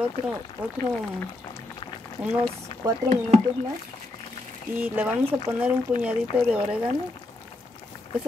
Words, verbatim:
Otro, otro, unos cuatro minutos más y le vamos a poner un puñadito de orégano.